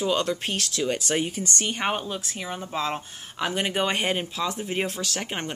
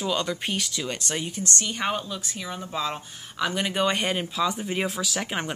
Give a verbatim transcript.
actual other piece to it. So you can see how it looks here on the bottle. I'm going to go ahead and pause the video for a second. I'm going